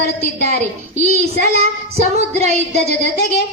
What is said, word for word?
ಬರುತ್ತಿದ್ದಾರೆ. ಈ ಸಲ ಸಮುದ್ರ ಯುದ್ಧದ ಜೊತೆಗೆ